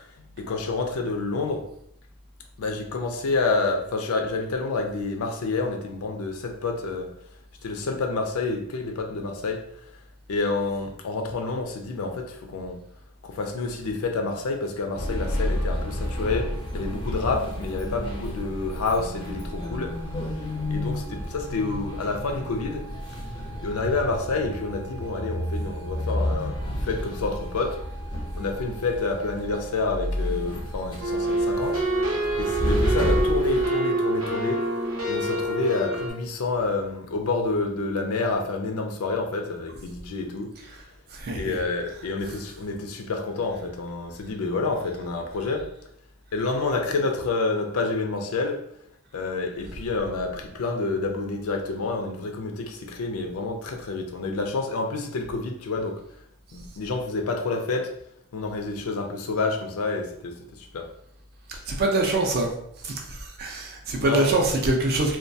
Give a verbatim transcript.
Et quand je suis rentré de Londres, bah, j'ai commencé à. Enfin, je- j'habitais à Londres avec des Marseillais, on était une bande de sept potes. euh, J'étais le seul pas de Marseille et que des potes de Marseille. Et en, en rentrant de Londres, on s'est dit, bah, en fait, il faut qu'on qu'on fasse nous aussi des fêtes à Marseille parce qu'à Marseille, la scène était un peu saturée. Il y avait beaucoup de rap, mais il n'y avait pas beaucoup de house, c'était trop cool. Et donc, c'était, ça, c'était au- à la fin du Covid. Et on est arrivé à Marseille et puis on a dit, bon, allez, on, fait, une- on va faire un- une fête comme ça entre potes. On a fait une fête un peu anniversaire avec. euh, enfin, on était censé être cinquante. Et c'est depuis ça, on a tourné, tourné, tourné, tourné. Et on s'est retrouvé à plus de huit cents euh, au bord de, de la mer à faire une énorme soirée en fait, avec des D J et tout. Et, euh, et on, était, on était super contents en fait. On s'est dit, ben voilà, en fait, on a un projet. Et le lendemain, on a créé notre, euh, notre page événementielle. Euh, et puis, euh, on a pris plein de- d'abonnés directement. On a une vraie communauté qui s'est créée, mais vraiment très très vite. On a eu de la chance. Et en plus, c'était le Covid, tu vois, donc les gens ne faisaient pas trop la fête. On organisait des choses un peu sauvages comme ça et c'était c'était super. C'est pas de la chance, hein. C'est pas de la chance, c'est quelque chose